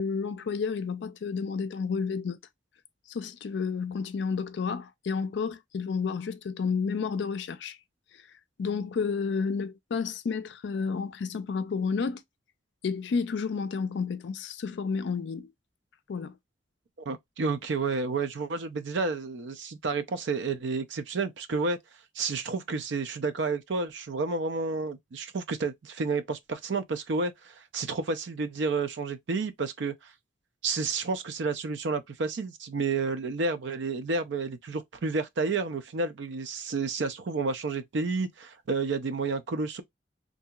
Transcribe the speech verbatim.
l'employeur, il va pas te demander ton relevé de notes. Sauf si tu veux continuer en doctorat et encore, ils vont voir juste ton mémoire de recherche. Donc, heu, ne pas se mettre, heu, en pression par rapport aux notes et puis toujours monter en compétences, se former en ligne. Voilà. Ok, ok, ouais, ouais, je vois. je- mais déjà, euh, si ta réponse elle, elle est exceptionnelle, puisque ouais, si je trouve que c'est, je suis d'accord avec toi, je suis vraiment, vraiment, je trouve que tu as fait une réponse pertinente parce que ouais, c'est trop facile de dire euh, changer de pays parce que c'est, je pense que c'est la solution la plus facile, mais euh, l'herbe, elle est, l'herbe, elle est toujours plus verte ailleurs, mais au final, c'est- si ça se trouve, on va changer de pays, euh, il y a des moyens colossaux